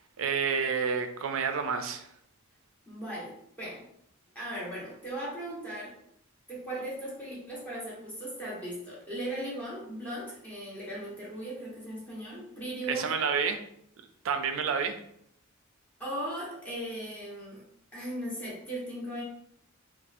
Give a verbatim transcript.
Eh, comedia romance. Vale, bueno, a ver, bueno, te voy a preguntar de cuál de estas películas, para ser justos, te has visto. Legally Blonde, Blonde, eh, Legalmente Rubia, creo que es en español, Pretty Esa me Woman, la vi. También me la vi. o, eh, ay, no sé, trece Going.